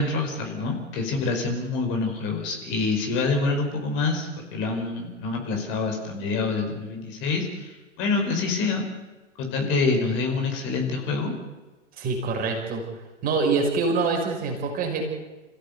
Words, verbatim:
Rockstar, ¿no? Que siempre hacen muy buenos juegos. Y si va a demorar un poco más, porque lo han, lo han aplazado hasta mediados del dos mil veintiséis, bueno, que así sea, con tal que nos den un excelente juego. Sí, correcto. No, y es que uno a veces se enfoca en